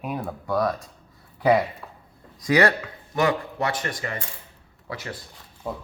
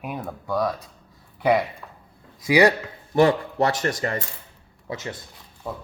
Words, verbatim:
Pain in the butt. Okay. See it? Look, watch this, guys. Watch this. Look.